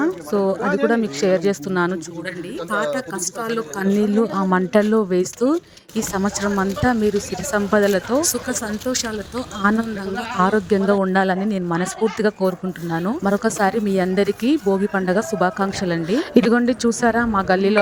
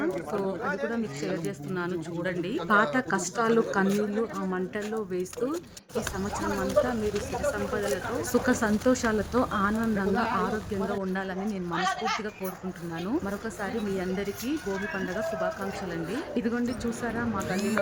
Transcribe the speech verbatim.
So అది కూడా మీకు షేర్ చేస్తున్నాను చూడండి. పాత కష్టాలు కన్నీళ్లు ఆ మంటల్లో వేస్తూ ఈ సంవత్సరం అంతా మీరు సిరి సంపదలతో సుఖ సంతోషాలతో ఆనందంగా ఆరోగ్యంగా ఉండాలని నేను మనస్ఫూర్తిగా కోరుకుంటున్నాను. మరొకసారి మీ అందరికీ భోగి పండుగ శుభాకాంక్షలండి. ఇదిగోండి చూసారా మా గల్లీలో